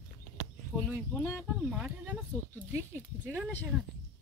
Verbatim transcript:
ফলুই পোনা এখন মাঠে যেন চতুর্দিকে যেখানে সেখানে